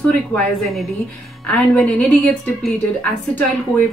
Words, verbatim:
requires N A D, and when N A D gets depleted, acetyl-CoA